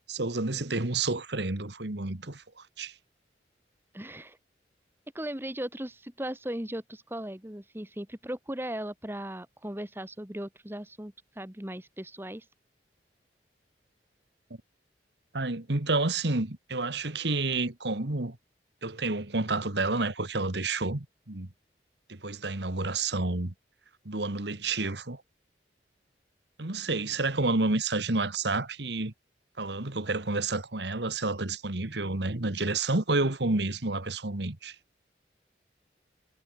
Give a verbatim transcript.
Só usando esse termo sofrendo foi muito forte. É que eu lembrei de outras situações de outros colegas, assim, sempre procura ela pra conversar sobre outros assuntos, sabe, mais pessoais. Ah, então, assim, eu acho que como eu tenho o contato dela, né, porque ela deixou depois da inauguração do ano letivo, eu não sei, será que eu mando uma mensagem no WhatsApp falando que eu quero conversar com ela, se ela tá disponível, né, na direção, ou eu vou mesmo lá pessoalmente?